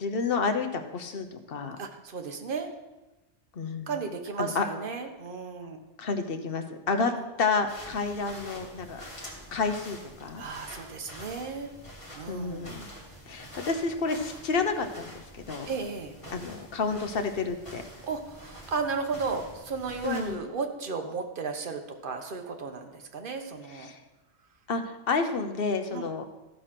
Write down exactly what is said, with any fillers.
自分の歩いた歩数とかあ、そうですね。うん、管理できますよあの、あね。うん。管理できます。上がった階段のなんか回数とか、ああ、そうですね。うん、うん。私これ知らなかったんですけど、ええ。あのカウントされてるって。お、あ、なるほど。そのいわゆるウォッチを持ってらっしゃるとか、そういうことなんですかね。その。あ、iPhone でその